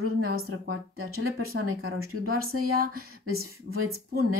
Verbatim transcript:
dumneavoastră cu acele persoane care o știu doar să ia, veți, veți pune